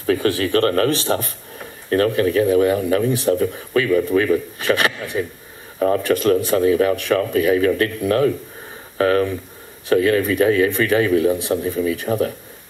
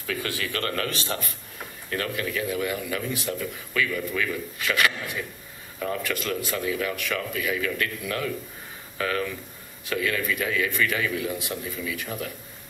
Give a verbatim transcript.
because you've got to know stuff. You're not going to get there without knowing stuff. We were, we were chatting. I've just learned something about shark behaviour I didn't know. Um, so, you know, every day, every day we learn something from each other.